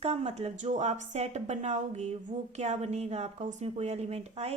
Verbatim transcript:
का मतलब जो आप सेट बनाओगे वो क्या बनेगा आपका, उसमें कोई एलिमेंट आए